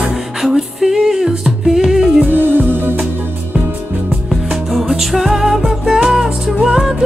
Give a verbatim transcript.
how it feels to be you. Though I try my best to understand.